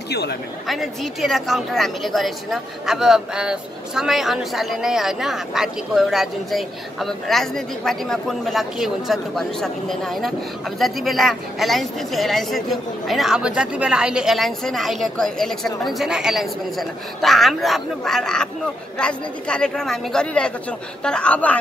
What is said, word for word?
के होला मेरो हैन जिटे र काउन्टर हामीले गरेको छैन अब समय अनुसारले नै हैन पार्टीको एउटा जुन चाहिँ अब राजनीतिक पार्टीमा कुन बेला के हुन्छ त्यो भन्न सकिँदैन हैन अब जति बेला एलायन्स थियो एलायन्सै थियो हैन अब जति बेला अहिले एलायन्स छैन अहिलेको इलेक्सन पनि छैन एलायन्स पनि छैन त हाम्रो आफ्नो आफ्नो राजनीतिक कार्यक्रम हामी गरिरहेको छौं तर अब